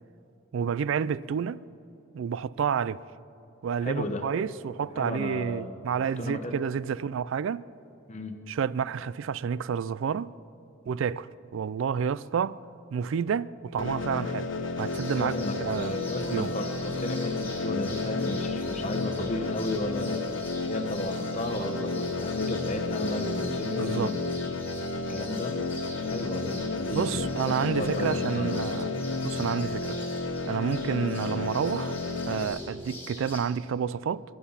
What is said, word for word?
وبجيب علبة تونة وبحطها عليهم حلو واقلبهم ده. كويس واحط حلو عليه انا. معلقة التونه زيت كده، بحب. زيت زيتون او حاجة، مم. شوية ملح خفيف عشان يكسر الزفارة، وتاكل. والله يا اسطى مفيدة وطعمها فعلا حلو، وهتسد معاك بقية انت كويس انك اليوم. فكرتني بحته التونه دي، فاهم؟ مش مش عايزه طبيخ قوي ولا هي تبقى بحطها ولا التسبيكه بتاعتها، ملح وفلفل بالظبط. الكلام ده. حلو ده. بص انا عندي فكرة عشان بص انا عندي فكرة، انا ممكن لما اروح آه، اديك كتاب، انا عندي كتاب وصفات